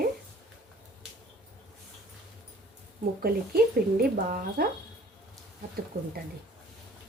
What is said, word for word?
ముక్కలకి పిండి బాగా అతుక్కుంటుంది.